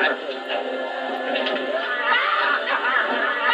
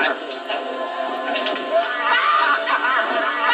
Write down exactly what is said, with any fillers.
Perfect.